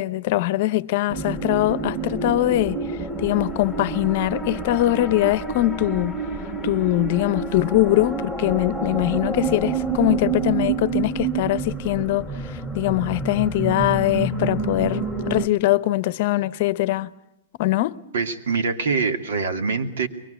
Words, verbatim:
de trabajar desde casa, has, tra- has tratado de, digamos, compaginar estas dos realidades con tu, tu digamos, tu rubro, porque me, me imagino que si eres como intérprete médico tienes que estar asistiendo, digamos, a estas entidades para poder recibir la documentación, etcétera, ¿o no? Pues mira que realmente